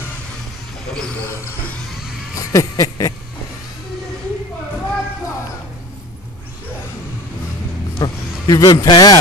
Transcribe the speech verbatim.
You've been passed.